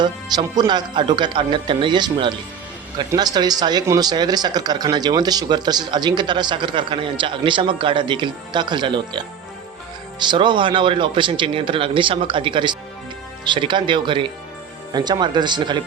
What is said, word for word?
संपूर्ण आग आटोक्यात आणण्यात त्यांना यश मिळाले. घटनास्थळी सहाय्यक म्हणून सह्याद्री साखर कारखाना, जयवंत शुगर तसेच अजिंक्यतारा साखर कारखाना यांच्या अग्निशामक गाड्या देखील दाखल झाल्या होत्या. सर्व वाहनावरील ऑपरेशनचे नियंत्रण अग्निशामक अधिकारी श्रीकांत देवघरे यांच्या मार्गदर्शनाखाली